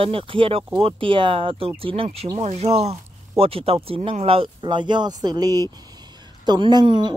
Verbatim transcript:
nước kia đó cô tia tụ chỉ năng chỉ muốn do qua chỉ tàu chỉ năng lợi là do xử lý tụ năng